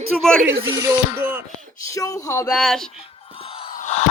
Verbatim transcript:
YouTube'a rezil oldu. Show haber.